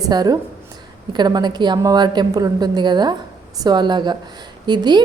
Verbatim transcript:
చేశారు. ఇక్కడ మనకి అమ్మవారి టెంపుల్ ఉంటుంది కదా, సో అలాగా ఇది